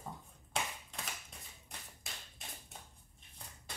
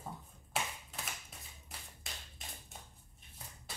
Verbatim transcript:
Off.